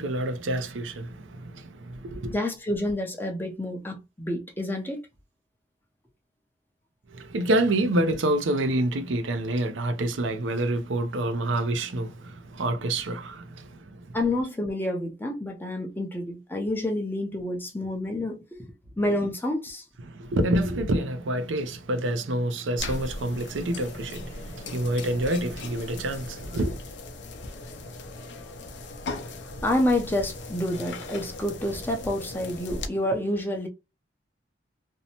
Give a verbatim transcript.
to a lot of jazz fusion. Jazz fusion that's a bit more upbeat, isn't it? It can be, but it's also very intricate and layered. Artists like Weather Report or Mahavishnu Orchestra. I'm not familiar with them, but I'm intrigued. I usually lean towards more mellow, mellow sounds. They're definitely an acquired taste, but there's no there's so much complexity to appreciate. You might enjoy it if you give it a chance. I might just do that. It's good to step outside you, your usual